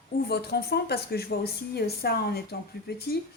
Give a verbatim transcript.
ou votre enfant, parce que je vois aussi ça en étant plus petit,